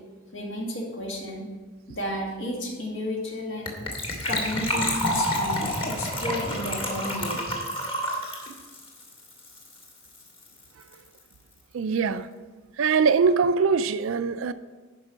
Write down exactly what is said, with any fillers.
remains a question that each individual and community must uh, explore in their own way. Yeah. And in conclusion,